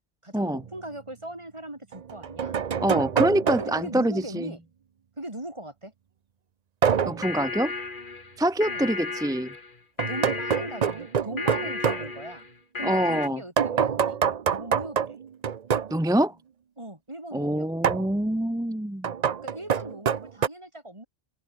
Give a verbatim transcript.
가장 어. 높은 가격을 써낸 사람한테 줄 거 아니야? 어 그러니까 안 그게 떨어지지. 누구겠니? 그게 누굴 것 같아? 높은 가격? 사기업들이겠지. 돈 많은 가격이 돈 많은 기업인 거야. 근데 그 중에 어. 어떻게 공기업이래. 농협? 어 일본 농협. 오. 그러니까 일본 농협을 당해낼 자가 없는